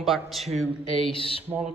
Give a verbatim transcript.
Back to a smaller